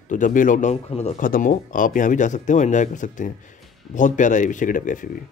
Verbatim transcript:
तो जब भी लॉकडाउन ख़त्म हो आप यहाँ भी जा सकते हो, एंजॉय कर सकते हैं। बहुत प्यारा है ये शेक इट अप कैफ़े भी।